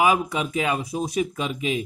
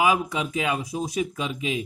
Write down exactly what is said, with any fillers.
करके अवशोषित करके